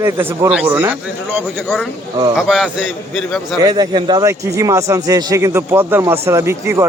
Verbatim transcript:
বড় বড় না অপেক্ষা করেন। দেখেন দাদা কি কি মাছ আনছে, সে কিন্তু পদ্মার মাছ ছাড়া বিক্রি করে।